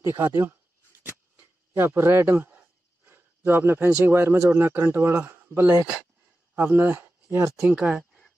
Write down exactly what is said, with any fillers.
दिखाते हूँ। यहाँ पर रेड जो आपने फेंसिंग वायर में जोड़ना करंट वाला, ब्लैक आपने अर्थिंग का है,